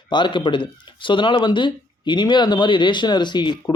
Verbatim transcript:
பார்க்கப்படுது. ஸோ அதனால் வந்து இனிமேல் அந்த மாதிரி ரேஷன் அரிசி கொடு